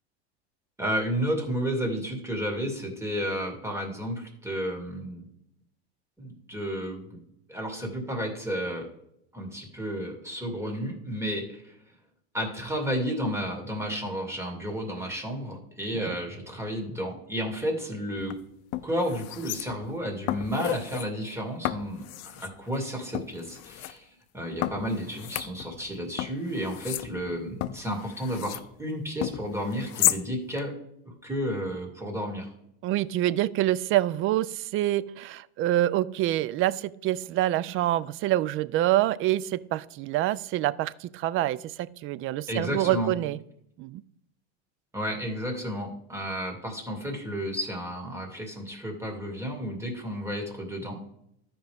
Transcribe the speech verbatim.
Heu, une autre mauvaise habitude que j'avais, c'était, heu, par exemple de, mmh, de alors ça peut paraître, heu, un petit peu saugrenu, mais à travailler dans ma dans ma chambre. J'ai un bureau dans ma chambre et Ouais. heu, je travaillais dedans et en fait, le corps, du coup, le cerveau a du mal à faire la différence en à quoi sert cette pièce. Heu, il y a pas mal d'études qui sont sorties là-dessus et en fait, le c'est important d'avoir une pièce pour dormir qui est dédiée qu'à que, heu, pour dormir. Oui, tu veux dire que le cerveau, c'est, heu, OK, là, cette pièce-là, la chambre, c'est là où je dors et cette partie-là, c'est la partie travail. C'est ça que tu veux dire? Le cerveau Exactement. reconnaît. Mmh. Ouais, exactement, heu, parce qu'en fait, le c'est un un réflexe un petit peu pavlovien où dès qu'on va être dedans,